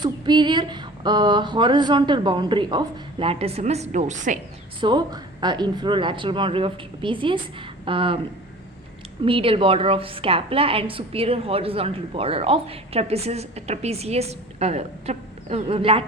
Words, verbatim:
superior uh, horizontal boundary of latissimus dorsi. So uh, inferolateral boundary of trapezius, um, medial border of scapula, and superior horizontal border of trapezius, trapezius uh, tra uh, lateral